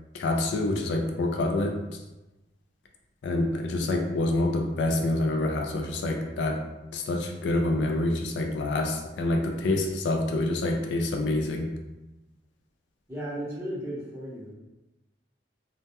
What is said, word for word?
katsu, which is like pork cutlet, and it just like was one of the best meals I've ever had. So it's just like that, such good of a memory, just like lasts, and like the taste and stuff too. It just like tastes amazing. Yeah, and it's really good for you.